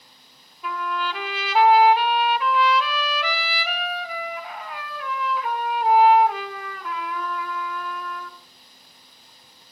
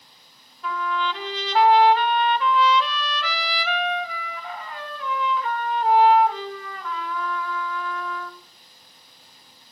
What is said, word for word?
(no speech)